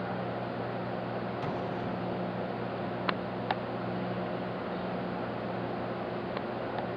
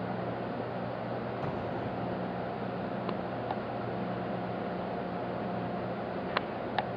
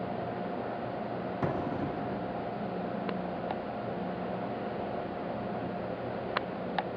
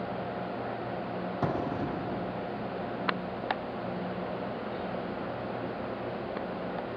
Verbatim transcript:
(no speech)